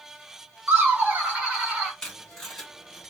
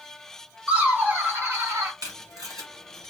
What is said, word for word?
(no speech)